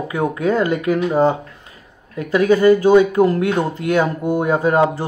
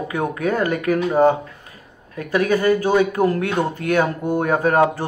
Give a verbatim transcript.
okay okay लेकिन एक तरीके से जो एक उम्मीद होती है हमको, या फिर आप जो